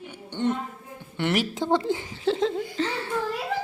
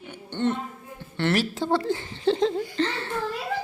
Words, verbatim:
মিথ্যাবাদী।